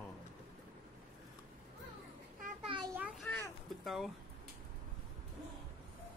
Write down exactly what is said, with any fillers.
爸爸要看。不刀。